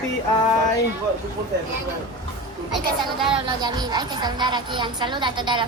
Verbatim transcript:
Ay. Hay que saludar a los de David, hay que saludar aquí, han saludado a toda la